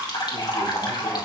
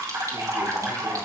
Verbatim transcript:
Thank you.